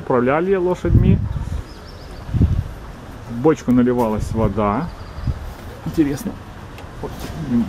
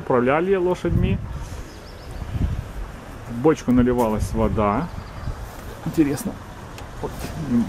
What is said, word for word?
Управляли лошадьми. В бочку наливалась вода. Интересно.